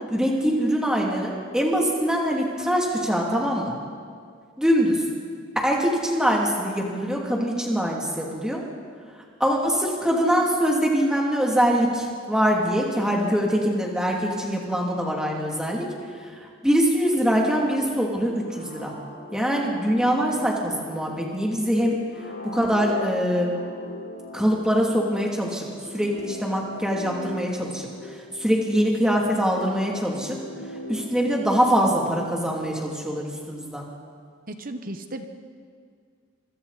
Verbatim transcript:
ürettiği ürün ayarı en basitinden hani tıraş bıçağı, tamam mı? Dümdüz. Erkek için de aynısı yapılıyor, kadın için de aynısı yapılıyor. Ama sırf kadına sözde bilmem ne özellik var diye, ki halbuki ötekinde de erkek için yapılanda da var aynı özellik. Birisi yüz lirayken birisi oluyor üç yüz lira. Yani dünyalar saçması bu muhabbet. Niye bizi hem bu kadar e, kalıplara sokmaya çalışıp, sürekli işte makyaj yaptırmaya çalışıp, sürekli yeni kıyafet aldırmaya çalışıp, üstüne bir de daha fazla para kazanmaya çalışıyorlar üstümüzden. E çünkü işte